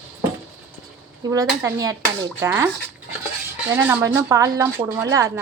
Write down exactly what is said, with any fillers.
இவ்வளோ தான் தண்ணி ஆட் பண்ணியிருக்கேன். ஏன்னா நம்ம இன்னும் பால்லாம் போடுவோம்ல, அதனால